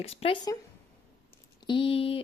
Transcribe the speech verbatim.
Алиекспресі. І